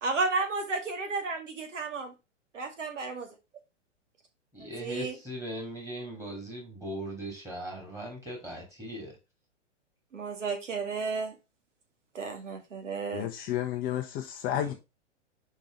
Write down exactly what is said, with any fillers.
آقا من مذاکره دادم دیگه، تمام، رفتم برای مذاکره. یه حسی بهم میگه این بازی برد شهروند که قطعیه. مذاکره ده نفره. یه چیه میگه مثل سگ.